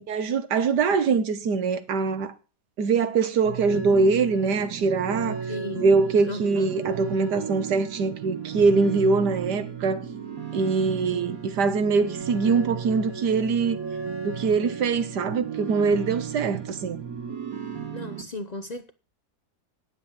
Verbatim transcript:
E aju ajudar a gente, assim, né, a ver a pessoa que ajudou ele, né, a tirar, ver o que que a documentação certinha que que ele enviou na época, e e fazer meio que seguir um pouquinho do que ele do que ele fez, sabe, porque com ele deu certo, assim. Não, sim, com certeza.